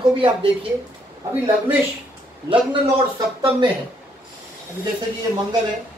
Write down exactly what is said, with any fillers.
को भी आप देखिए, अभी लग्नेश लग्न लॉर्ड सप्तम में है। अभी जैसे कि ये मंगल है,